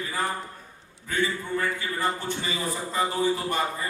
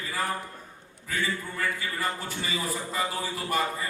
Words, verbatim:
बिना breed improvement के बिना कुछ नहीं हो सकता। दो ही तो बात है,